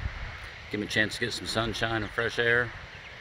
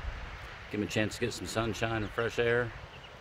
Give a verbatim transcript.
Give them a chance to get some sunshine and fresh air.